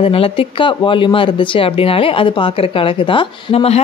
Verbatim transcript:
அது நல்ல திக்காக வால்யூமாக இருந்துச்சு அப்படின்னாலே அது பார்க்குறக்கு அழகு தான். நம்ம